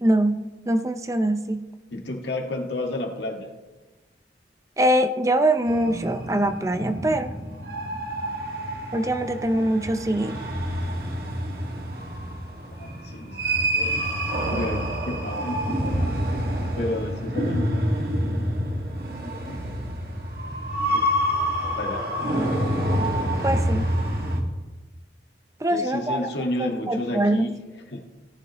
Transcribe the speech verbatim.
No, no funciona así. ¿Y tú cada cuánto vas a la playa? Eh, yo voy mucho a la playa, pero últimamente tengo mucho sin ir. Sí, es mejor. Pero que paguen, pero a veces hay, sí, pagar. Pues sí. Pero si Ese no es el suegne mucho sueño de muchos aquí.